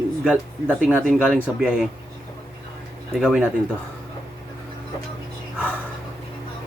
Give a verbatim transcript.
dating natin galing sa biyahe. Ay gawin natin to.